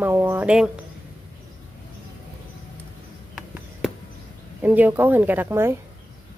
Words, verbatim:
màu đen. Em vô cấu hình cài đặt máy.